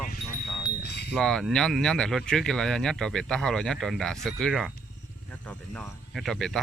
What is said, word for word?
là nhá nhá để lo trước kia là nhá trò bị ta hao là nhá trò đã sơ cứ rồi nhá trò bị nọ nhá trò bị ta